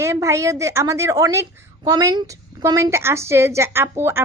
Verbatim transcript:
ভাইয়াদের আমাদের অনেক কমেন্ট কমেন্টে আসছে যে আপু